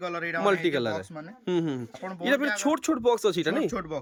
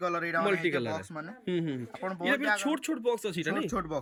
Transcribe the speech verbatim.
colour एटा multi colour box माने हम हम आपण बहुत छोट छोट बॉक्स अछि त नै छोट बॉक्स